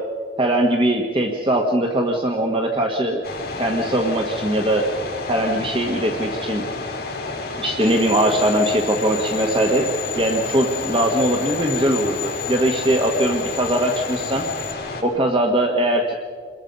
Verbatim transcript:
herhangi bir tehdit altında kalırsan onlara karşı kendini savunmak için ya da herhangi bir şey üretmek için, işte ne bileyim ağaçlardan bir şey toplamak için vesaire, yani çok lazım olabilir ve güzel olurdu. Ya da işte atıyorum bir kazadan çıkmışsan, o kazada eğer